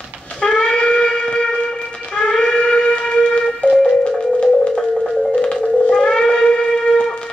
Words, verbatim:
(no speech)